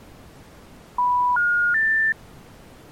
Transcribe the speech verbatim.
(no speech)